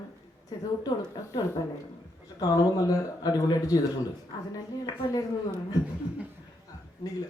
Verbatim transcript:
ഒട്ടും ഒട്ടും എളുപ്പമല്ലായിരുന്നു. കാണുമ്പോൾ നല്ല അടിപൊളിയായിട്ട് ചെയ്തിട്ടുണ്ട്. അതിനല്ലേ എളുപ്പമല്ലായിരുന്നു എന്ന് പറഞ്ഞു.